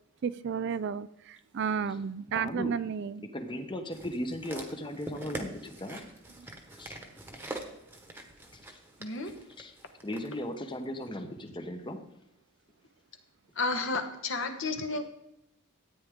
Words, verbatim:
కిషోర్ ఏదో ఆ! దాంట్లో కాదు. నన్ని ఇక్కడ దీంట్లో వచ్చరికి రీసెంట్‌లీ ఎవరితో చాట్ చేసానో అనిపించిందా? హ్మ్. రీసెంట్‌లీ ఎవరితో చాట్ చేసామో అనిపించిందా దీంట్లో? ఆహా! చాట్ చేసినది